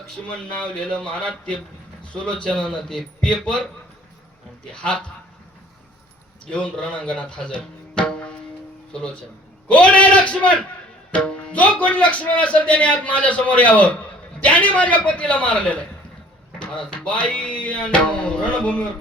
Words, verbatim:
लक्ष्मण नाव लिहिलं महाराज. ते सुलोचनानं ते पेपर आणि ते हात घेऊन रणांगणात हजर. सुलोचना, कोण आहे लक्ष्मण? जो कोणी लक्ष्मण असेल त्याने आज माझ्या समोर यावं. त्याने माझ्या पतीला मारलेलं आहे. महाराज बाई रणभूमीवर